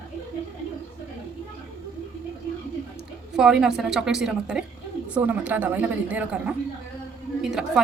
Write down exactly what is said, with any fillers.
Foreigners ಎಲ್ಲ chocolate serum ಹಾಕ್ತಾರೆ. So ನಮ್ಮ ಹತ್ರ ಅದು ಅವೈಲಬಲ್ ಇಲ್ಲದೆ ಇರೋ ಕಾರಣ ಈ ಥರ